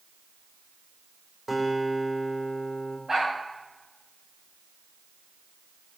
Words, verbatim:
(no speech)